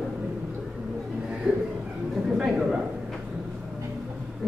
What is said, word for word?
What do you think of that?